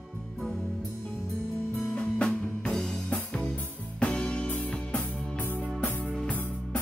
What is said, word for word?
(no speech)